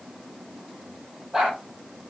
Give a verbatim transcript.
(no speech)